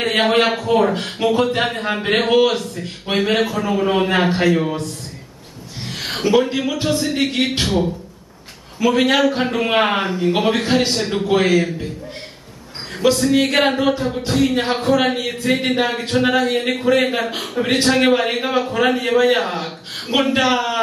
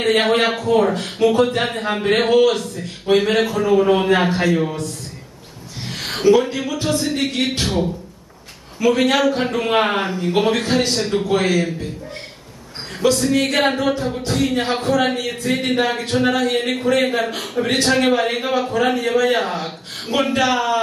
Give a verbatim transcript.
yaho yakora nkuko byane hambere hose wemere ko no mu myaka yose ngo ndi muto sindi gito mu binyaruka ndumwami ngo mu bikarishe ndugwembe ngo sinigera ndota gutinya hakora n'izindi ndanga ico narahiye ni kurengana babiri canke barenga bakoraniye bayaga ngo nda